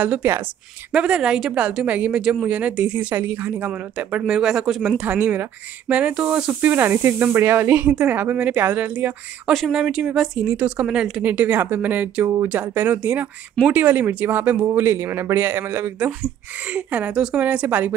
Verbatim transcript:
डाल दो प्याज। मैं पता है राई जब डालती हूँ मैगी में, जब मुझे ना देसी स्टाइल की खाने का मन होता है, बट मेरे को ऐसा कुछ मन था नहीं मेरा। मैंने तो सुप्पी बनानी थी एकदम बढ़िया वाली, तो यहाँ पे मैंने प्याज डाल दिया और शिमला मिर्ची मेरे पास थी नहीं, तो उसका मैंने अल्टरनेटिव यहाँ पे मैंने जो जाल पैन होती है ना मोटी वाली मिर्ची, वहाँ पे वो ले ली मैंने बढ़िया, मतलब एकदम है ना। तो उसको मैंने ऐसे बारीक